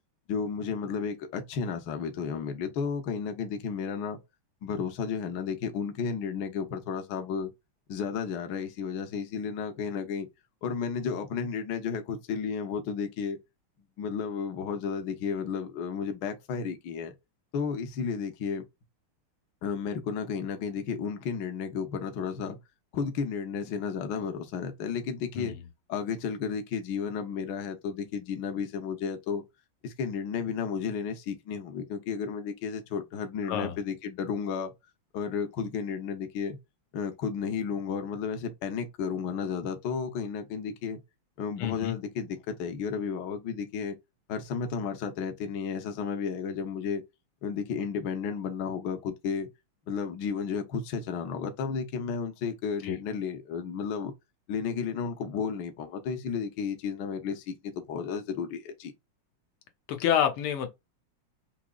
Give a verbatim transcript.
जो मुझे मतलब एक अच्छे ना साबित हुए हों मेरे लिए। तो कहीं न कहीं देखिए मेरा ना भरोसा जो है ना देखिए उनके निर्णय के ऊपर थोड़ा-सा अब ज़्यादा जा रहा है इसी वज़ह से, इसीलिए ना कहीं न कहीं और मैंने जो अपने निर्णय जो है खुद से लिए हैं वो तो देखिए मतलब बहुत ज़्यादा देखिए मतलब अ, मुझे बैकफ़ायर ही किए हैं। तो इसीलिए देखिए अ, मेरे को ना कहीं न कहीं देखिए उनके निर्णय के ऊपर ना थोड़ा-सा खुद के निर्णय से ना ज़्यादा भरोसा रहता है। लेकिन देखिए जी। आगे चलकर देखिए जीवन अब मेरा है तो देखिए जीना भी इसे मुझे है तो इसके निर्णय भी ना मुझे लेने सीखने होंगे। क्योंकि अगर मैं देखिए ऐसे छोट हर निर्णय हाँ। पे देखिए डरूँगा और खुद के निर्णय देखिए अ, खुद नहीं लूँगा और मतलब ऐसे पैनिक करूँगा ना ज़्यादा तो कहीं न कहीं देखिए अ, हुँ, बहुत ज़्यादा हुँ। देखिए दिक्कत आएगी और अभिभावक भी देखिए हर समय तो हमारे साथ रहते नहीं हैं। ऐसा समय भी आएगा जब मुझे अ, देखिए इंडिपेंडेंट बनना होगा, खुद के मतलब जीवन जो है खुद से चलाना होगा। तब देखिए मैं उनसे एक जी। निर्णय ले अ, मतलब लेने के लिए ना उनको बोल नहीं पाऊँगा। तो इसीलिए देखिए ये चीज़ ना मेरे लिए सीखनी तो बहुत ज़्यादा ज़रूरी है। जी। तो क्या आपने मत